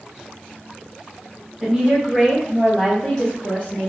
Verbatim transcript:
The neither grave nor lively discourse made